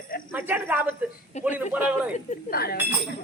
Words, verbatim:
மச்சானுக்கு ஆபத்து போறாங்களோ